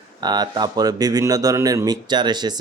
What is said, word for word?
তারপরে বিভিন্ন ধরনের মিক্সচার এসেছে।